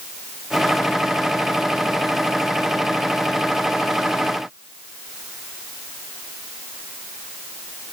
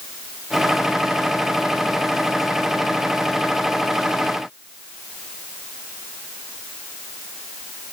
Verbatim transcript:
(no speech)